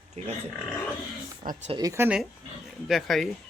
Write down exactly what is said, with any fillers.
ঠিক আছে। আচ্ছা, এখানে দেখাই